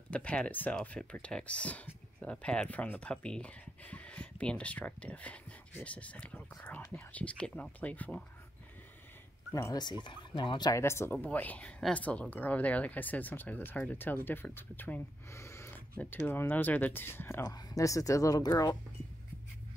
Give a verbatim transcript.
the pad itself, it protects the pad from the puppy being destructive. This is that little girl. Now she's getting all playful. No, this is, no, I'm sorry, that's the little boy. That's the little girl over there. Like I said, sometimes it's hard to tell the difference between the two of them. Those are the two. Oh, this is the little girl.